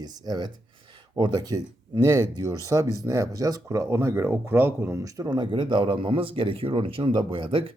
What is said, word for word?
Evet. Oradaki ne diyorsa biz ne yapacağız? Kural, ona göre o kural konulmuştur. Ona göre davranmamız gerekiyor. Onun için onu da boyadık.